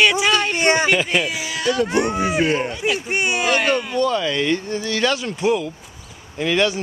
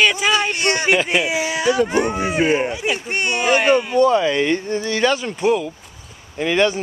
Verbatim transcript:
It's hi, Poopy Bear. It's a Poopy Bear. It's a boy. It's a boy. He, he doesn't poop, and he doesn't